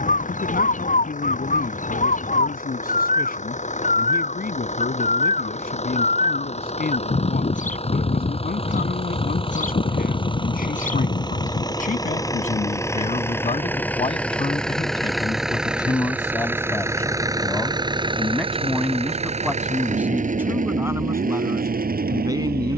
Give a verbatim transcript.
He could not help feeling relieved by this version of suspicion, and he agreed with her that Olivia should be informed of the scandal at once. But it was an uncommonly unpleasant task, and she shrank. Chief actors in the affair regarded the quiet turn it had taken with a timorous satisfaction, though, and the next morning Mister Flexen received two anonymous letters conveying the